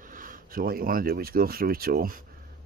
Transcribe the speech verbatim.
So what you want to do is go through it all